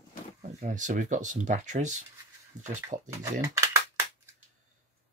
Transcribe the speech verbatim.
Okay, so we've got some batteries. We'll just pop these in.